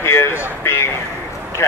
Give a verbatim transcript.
He is being